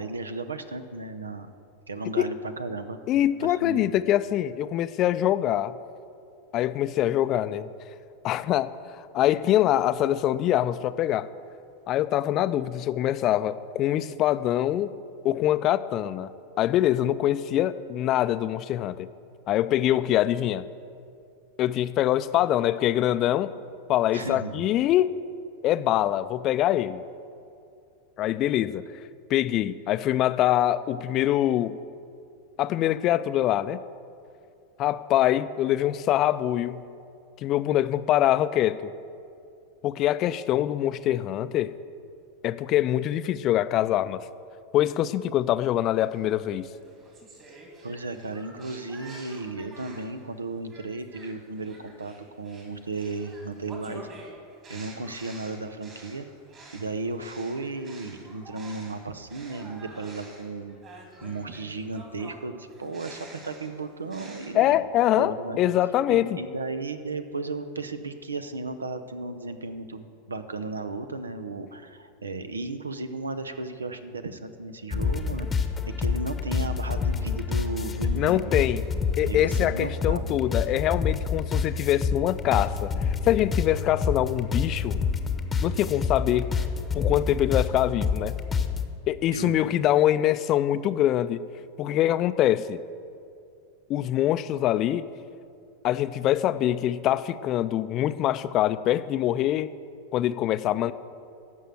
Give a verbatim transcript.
Ele ajuda bastante, né? Na... Que é longânimo pra caramba. E tu acredita que assim, eu comecei a jogar. Aí eu comecei a jogar, né? Aí tinha lá a seleção de armas pra pegar. Aí eu tava na dúvida se eu começava com um espadão ou com uma katana. Aí beleza, eu não conhecia nada do Monster Hunter. Aí eu peguei o quê? Adivinha? Eu tinha que pegar o espadão, né? Porque é grandão. Falar, isso aqui é bala, vou pegar ele. Aí beleza, peguei. Aí fui matar o primeiro. A primeira criatura lá, né? Rapaz, eu levei um sarrabuio que meu boneco não parava quieto. Porque a questão do Monster Hunter é porque é muito difícil jogar com as armas. Foi isso que eu senti quando eu tava jogando ali a primeira vez. Pois é, cara. E eu também, quando eu entrei, tive o primeiro contato com o Monster Hunter Rise. Eu não conhecia nada da franquia. E daí eu fui entrando no mapa assim, né? Me deparei lá com um monstro gigantesco. Eu disse, pô, essa que tá aqui voltando. É, aham, uh-huh, exatamente. E aí depois eu percebi que assim, não tava tendo um desempenho muito bacana na luta, né? O, é, e inclusive uma das coisas que eu acho interessante nesse jogo, né, é que ele não tem a barra de vida do... Não tem. E, essa é a questão toda. É realmente como se você estivesse numa caça. Se a gente estivesse caçando algum bicho, não tinha como saber por quanto tempo ele vai ficar vivo, né? E, isso meio que dá uma imersão muito grande. Porque o que, é que acontece? Os monstros ali, a gente vai saber que ele tá ficando muito machucado e perto de morrer quando ele começa a man...